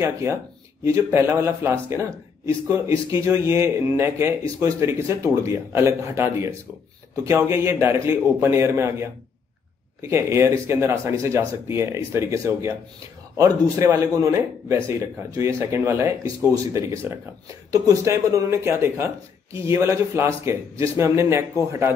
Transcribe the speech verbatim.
क्या किया, ये जो पहला वाला फ्लास्क है ना, इसको इसकी जो ये नेक है इसको इस तरीके से तोड़ दिया, अलग हटा दिया इसको। तो क्या हो गया, ये डायरेक्टली ओपन एयर में आ गया। ठीक है, एयर इसके अंदर आसानी से जा सकती है, इस तरीके से हो गया। और दूसरे वाले को उन्होंने वैसे ही रखा, जो ये सेकंड वाला है इसको उसी तरीके से रखा। तो कुछ टाइम बाद उन्होंने क्या देखा कि ये वाला जो फ्लास्क है जिसमें हमने नेक को हटा